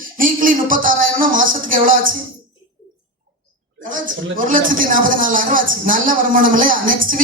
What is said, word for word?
Weekly முப்பத்தாறாயிரம்னா மாசத்துக்கு எவ்வளவு ஆச்சு? ஒரு லட்சத்தி நாற்பத்தி நாலாயிரம் ஆச்சு. நல்ல வருமானம் இல்லையா? நெக்ஸ்ட்